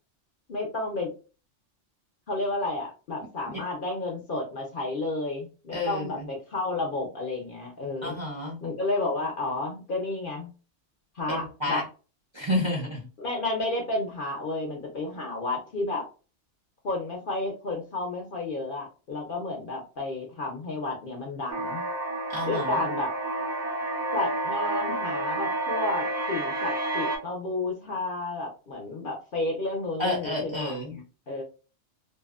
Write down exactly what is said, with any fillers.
ไม่ต้องเป็นเขาเรียกว่าอะไรอ่ะแบบสามารถได้เงินสดมาใช้เลยเไม่ต้องแบบไปออเข้าระบบอะไรเงี้ยเอออ่าฮะมันก็เลยบอกว่าอ๋อก็นี่ไงพระเป็นพระ แบบ ไม่มันไม่ได้เป็นพระเว้ยมันจะไปหาวัดที่แบบคนไม่ค่อยคนเข้าไม่ค่อยเยอะอะแล้วก็เหมือนแบบไปทำให้วัดเนี่ยมันดังอ่าด้วยฮะการแบบจัดงานหาแบบพวกสิ่งศักดิ์สิทธิ์มาบูชาแบบเหมือนแบบเฟกเรื่องนู้นเออเรื่องนี้ขึ้นเออเออมาเออ